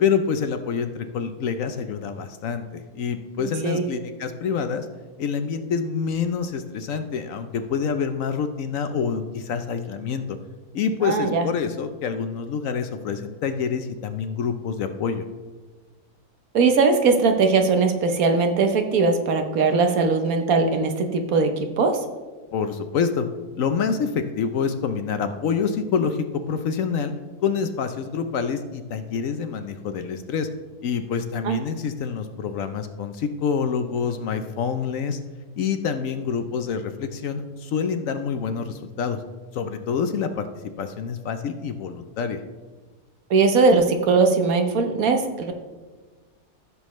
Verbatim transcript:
Pero, pues, el apoyo entre colegas ayuda bastante. Y, pues, en las Sí. clínicas privadas, el ambiente es menos estresante, aunque puede haber más rutina o quizás aislamiento. Y, pues, Ah, es por ya. eso que algunos lugares ofrecen talleres y también grupos de apoyo. Oye, ¿sabes qué estrategias son especialmente efectivas para cuidar la salud mental en este tipo de equipos? Por supuesto, lo más efectivo es combinar apoyo psicológico profesional con espacios grupales y talleres de manejo del estrés. Y pues también Ah, existen los programas con psicólogos, mindfulness y también grupos de reflexión suelen dar muy buenos resultados, sobre todo si la participación es fácil y voluntaria. oye, eso de los psicólogos y mindfulness